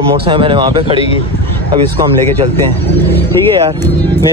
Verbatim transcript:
Motorcycle मैंने वहाँ पे खड़ी की, अब इसको हम लेके चलते हैं। ठीक है यार।